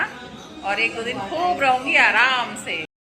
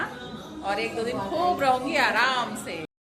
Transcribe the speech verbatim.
और एक दो दिन खूब रहूंगी आराम से।